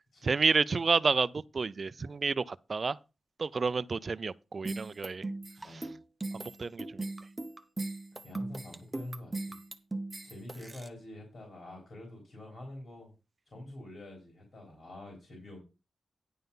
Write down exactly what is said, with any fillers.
재미를 추구하다가도 또 이제 승리로 갔다가 또 그러면 또 재미없고 이런 게 반복되는 게 좀 있네. 항상 반복되는 거 같아. 재밌게 해봐야지 했다가 아 그래도 기왕 하는 거 점수 올려야지 했다가 아 재미없